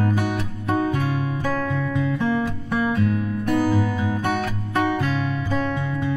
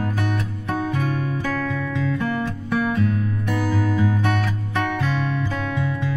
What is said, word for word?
(no speech)